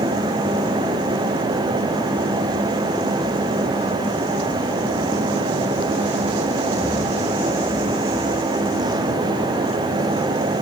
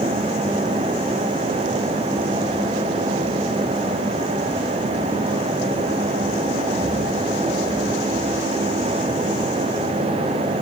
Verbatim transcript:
(no speech)